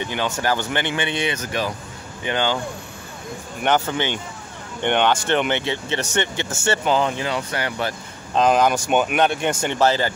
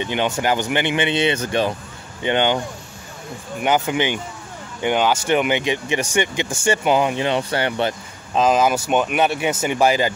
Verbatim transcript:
You know, so that was many, many years ago. You know, not for me. You know, I still may get get a sip, get the sip on. You know what I'm saying? But uh, I don't smoke. Not against anybody that